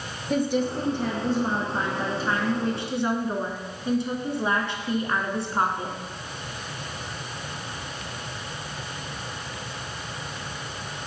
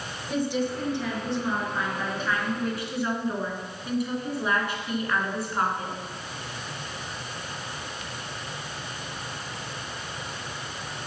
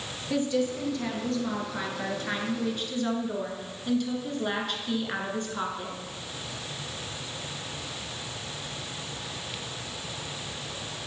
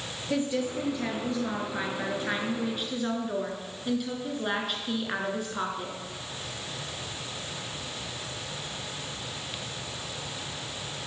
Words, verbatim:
His discontent was mollified by the time he reached his own door and took his latch-key out of his pocket.